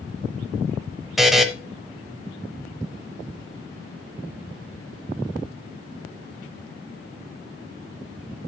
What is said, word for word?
(no speech)